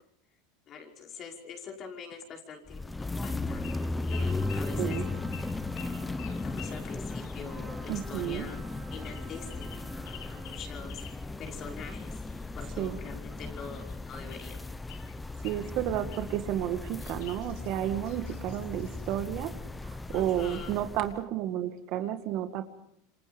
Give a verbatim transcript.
Claro, entonces eso también es bastante importante. Y a veces, pues al principio, la historia enaltece a muchos personajes cuando Sí, realmente no, no deberían. sí, es verdad, porque se modifica, ¿no? O sea, ahí modificaron la historia, o Ujú. no tanto como modificarla, sino ta-